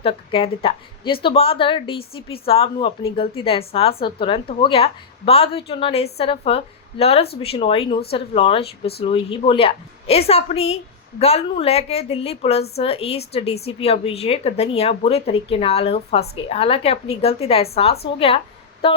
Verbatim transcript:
ਤੱਕ ਕਹਿ ਦਿੱਤਾ, ਜਿਸ ਤੋਂ ਬਾਅਦ ਡੀਸੀਪੀ ਸਾਹਿਬ ਨੂੰ ਆਪਣੀ ਗਲਤੀ ਦਾ ਅਹਿਸਾਸ ਤੁਰੰਤ ਹੋ ਗਿਆ। ਬਾਅਦ ਵਿੱਚ ਉਹਨਾਂ ਨੇ ਸਿਰਫ ਲਾਰੈਂਸ ਬਿਸ਼ਨੋਈ ਨੂੰ ਸਿਰਫ ਲਾਰੈਂਸ ਬਿਸ਼ਨੋਈ ਹੀ ਬੋਲਿਆ। ਇਸ ਆਪਣੀ ਗੱਲ ਨੂੰ ਲੈ ਕੇ Delhi police East DCP Abhishek ਦਨੀਆ ਬੁਰੇ ਤਰੀਕੇ ਨਾਲ ਫਸ ਗਏ। ਹਾਲਾਂਕਿ ਆਪਣੀ ਗਲਤੀ ਦਾ ਅਹਿਸਾਸ ਹੋ ਗਿਆ